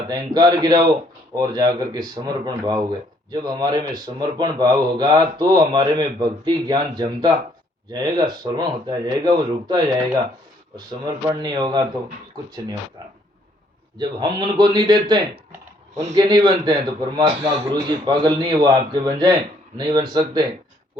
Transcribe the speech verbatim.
अहंकार गिराओ और जाकर के समर्पण भाव होगा। जब हमारे में समर्पण भाव होगा तो हमारे में भक्ति ज्ञान जमता जाएगा, श्रवण होता जाएगा, वो रुकता जाएगा। और समर्पण नहीं होगा तो कुछ नहीं होता। जब हम उनको नहीं देते हैं, उनके नहीं बनते हैं, तो परमात्मा गुरु जी पागल नहीं है वो आपके बन जाए, नहीं बन सकते।